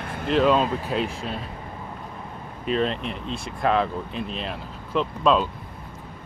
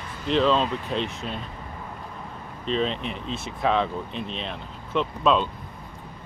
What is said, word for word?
Still on vacation here in East Chicago, Indiana. About